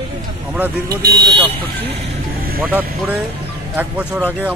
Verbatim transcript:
আমরা দীর্ঘদিন ধরে চাষ করছি। হঠাৎ করে এক বছর আগে